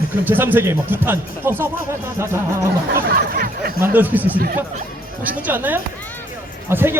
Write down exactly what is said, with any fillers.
그럼 제삼 세계 막 구탄 허사바바바바바 만들어줄 수 있으니까 혹시 문제 왔나요? 아, 세 개